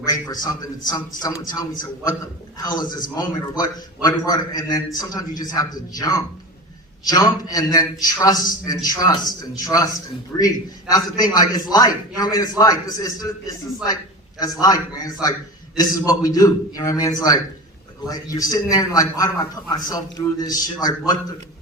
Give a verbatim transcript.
wait for something, some someone tell me, so what the hell is this moment, or what, what, what, and then sometimes you just have to jump. Jump and then trust and trust and trust and breathe. That's the thing, like, it's life, you know what I mean? It's life. It's, it's, just, it's just like, that's life, man. It's like, this is what we do, you know what I mean? It's like, like you're sitting there and like, why do I put myself through this shit? Like, what the...